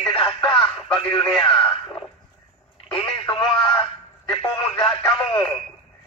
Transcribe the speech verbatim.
tidak sah bagi dunia. Ini semua tipu muslihat kamu.